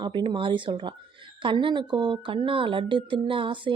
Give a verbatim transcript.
அப்படின்னு மாறி சொல்கிறாள். கண்ணனுக்கோ கண்ணா லட்டு தின்ன ஆசை